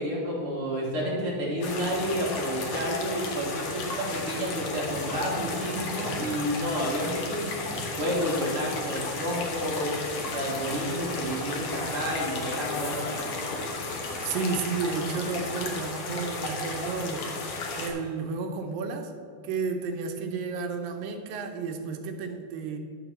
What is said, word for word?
Ellos como están entretenidos ahí, aprovechando y cualquier cosita pequeña pues te asombraba muchísimo y no, había muchos juegos, ¿verdad? Como el trompo, el arbolito que le hicieron acá y era Sí, sí, yo me acuerdo, el juego con bolas, que tenías que llegar a una meca y después que te, te